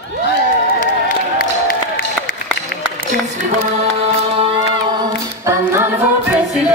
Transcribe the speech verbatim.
Yes, we won another president.